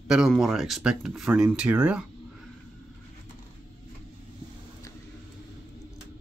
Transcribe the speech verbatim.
better than what I expected for an interior.